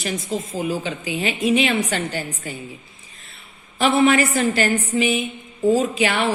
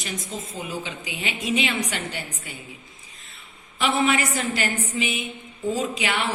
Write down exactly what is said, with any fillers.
को फॉलो करते हैं, इन्हें हम सेंटेंस कहेंगे। अब हमारे सेंटेंस में और क्या